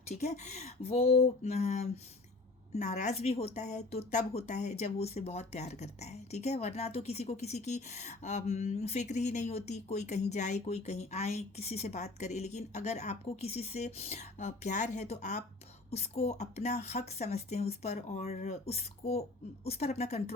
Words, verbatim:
ठीक है। वो नाराज़ भी होता है तो तब होता है जब वो उसे बहुत प्यार करता है, ठीक है, वरना तो किसी को किसी की फ़िक्र ही नहीं होती। कोई कहीं जाए, कोई कहीं आए, किसी से बात करे, लेकिन अगर आपको किसी से प्यार है तो आप उसको अपना हक समझते हैं उस पर, और उसको उस पर अपना कंट्रोल